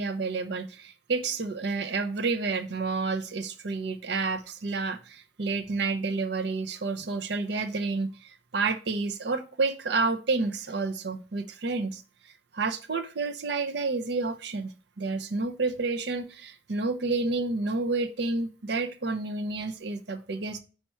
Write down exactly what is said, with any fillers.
available. It's uh, everywhere: malls, street apps, la- late night deliveries for social gathering, parties, or quick outings also with friends. Fast food feels like the easy option. There's no preparation, no cleaning, no waiting. That convenience is the biggest.